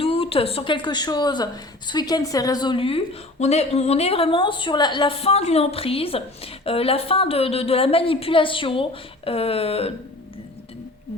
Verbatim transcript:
doute sur quelque chose, ce week-end c'est résolu. On est, on est vraiment sur la, la fin d'une emprise, euh, la fin de, de, de la manipulation, euh,